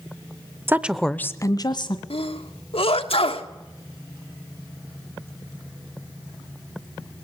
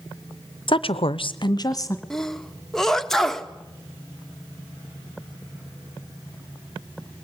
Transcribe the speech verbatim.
Touch a horse and just...